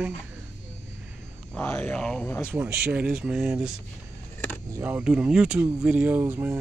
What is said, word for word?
Alright, y'all. I just want to share this, man. This y'all do them YouTube videos, man.